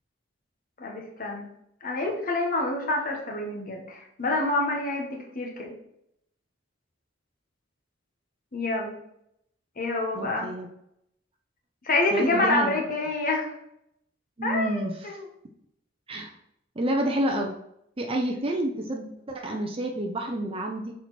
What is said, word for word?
طب استنى، انا ايه اللي خلاني ما اقولوش عشر ثواني بجد، بدل ما هو عمال يعد كتير كده. يلا، ايه هو بقى؟ اوكي. صعيدي في صعيدي في الجامعة الجامعة الأمريكية. الأمريكية. مم. اللعبة دي حلوة قوي. في أي فيلم تصدق أنا شايف البحر من عندي؟